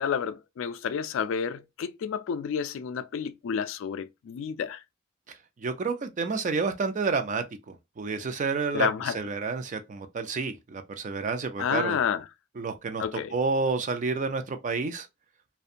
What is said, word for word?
Ah, la verdad, me gustaría saber, ¿qué tema pondrías en una película sobre tu vida? Yo creo que el tema sería bastante dramático. Pudiese ser la Dramático. perseverancia como tal. Sí, la perseverancia, porque claro, Ah, los que nos okey. tocó salir de nuestro país,